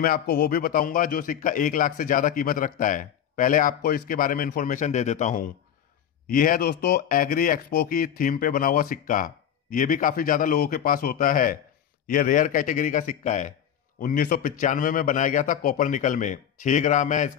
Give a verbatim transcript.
मैं आपको वो भी बताऊंगा जो सिक्का एक लाख से ज्यादा कीमत रखता है। पहले आपको इसके बारे में इंफॉर्मेशन दे देता हूं। यह है दोस्तों एग्री एक्सपो की थीम पे बना हुआ सिक्का। यह भी काफी ज्यादा लोगों के पास होता है। यह रेयर कैटेगरी का सिक्का है। उन्नीस सौ पचानवे में बनाया गया था कॉपर निकल में। छह ग्राम है।